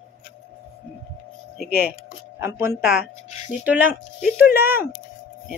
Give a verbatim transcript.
Sige. Ang punta, dito lang. Dito lang.